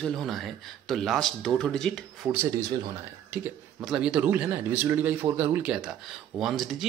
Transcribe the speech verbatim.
Divisible होना है तो लास्ट दो ठो डिजिट फोर से डिविजिबल होना है। ठीक है, मतलब ये तो रूल है ना, डिविजिबिलिटी बाई फोर का रूल क्या था, वन डिजिट